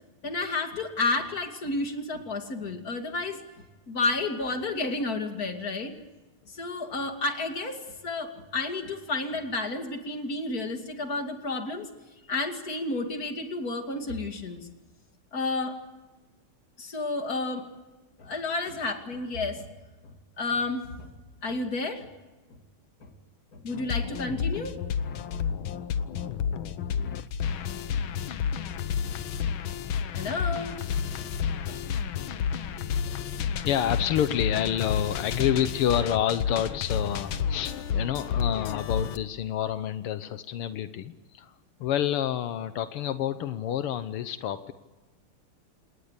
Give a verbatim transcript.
then I have to act like solutions are possible. Otherwise, why bother getting out of bed, right? So uh, I, I guess uh, I need to find that balance between being realistic about the problems and staying motivated to work on solutions. Uh, so uh, a lot is happening, yes. Um, are you there? Would you like to continue? Hello? Yeah, absolutely. I'll uh, agree with your all thoughts. Uh, you know uh, about this environmental sustainability. Well, uh, talking about more on this topic.